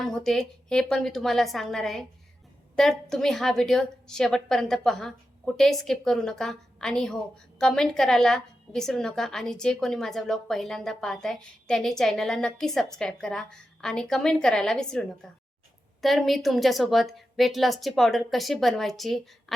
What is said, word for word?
होते हे पण मी तुम्हाला सांगणार आहे। तर तुम्ही हा व्हिडिओ शेवटपर्यंत पहा, कुठेही स्किप करू नका आणि हो कमेंट करायला विसरू नका। आणि जे कोणी माझा व्लॉग पहिल्यांदा पाहत आहे त्याने चॅनलला नक्की सबस्क्राईब करा आणि कमेंट करायला विसरू नका। तर मी तुमच्यासोबत वेट लॉसची पावडर कशी बनवायची